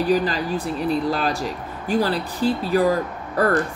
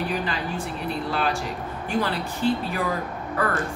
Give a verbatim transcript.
You're not using any logic. You want to keep your earth